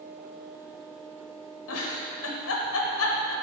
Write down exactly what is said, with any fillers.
(no speech)